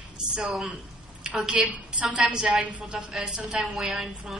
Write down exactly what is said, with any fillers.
So, okay, sometimes they are in front of us, sometimes we are in front.